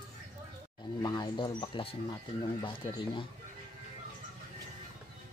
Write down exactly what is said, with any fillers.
Yan mga idol, baklasin natin yung battery niya.